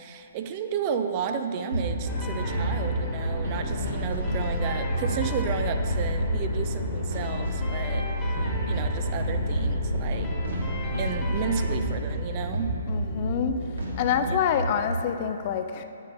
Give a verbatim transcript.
it can do a lot of damage to the child, you know, not just, you know, them growing up, potentially growing up to be abusive themselves, but, you know, just other things, like, and mentally for them, you know? Mm-hmm. And that's yeah. why I honestly think, like,